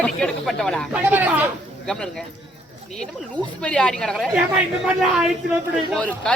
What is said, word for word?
எடுக்கப்பட்டவளா கவனம் இருங்க. நீ என்னமோ லூஸ் மாதிரி ஆடி கிடக்குற ஒரு